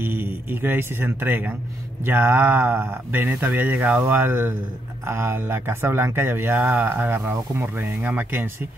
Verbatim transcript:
y, y Gracie se entregan. Ya Bennett había llegado al, a la Casa Blanca y había agarrado como rehén a Mackenzie.